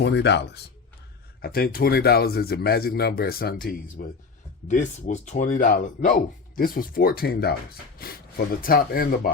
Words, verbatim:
twenty dollars. I think twenty dollars is the magic number at Suntees, but this was twenty dollars. No, this was fourteen dollars for the top and the bottom.